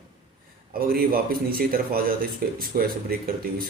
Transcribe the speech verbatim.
अब अगर ये वापस नीचे की तरफ आ जाता है, इसको इसको ऐसे ब्रेक करते हुए